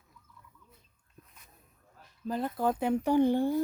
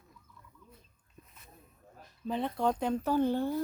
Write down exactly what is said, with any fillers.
มะละกอเต็มต้นเลย